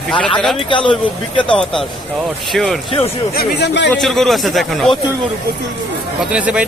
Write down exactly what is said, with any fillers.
আগামীকাল হইব বিক্রেতা হতাশ। প্রচুর গরু আছে এখনো, প্রচুর গরু প্রচুর গরু। কত নিয়েছে ভাই?